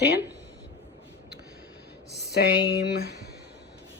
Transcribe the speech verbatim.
ten. Same